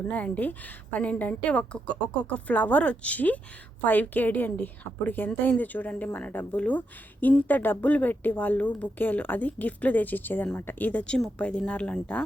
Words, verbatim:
ఉన్నాయండి. పన్నెండు అంటే ఒక్కొక్క ఒక్కొక్క ఫ్లవర్ వచ్చి ఫైవ్ కేడీ అండి. అప్పటికి ఎంత అయింది చూడండి మన డబ్బులు. ఇంత డబ్బులు పెట్టి వాళ్ళు బుకేలు అది గిఫ్ట్లు తెచ్చి ఇచ్చేదనమాట. ఇది వచ్చి ముప్పై దినార్లు అంట.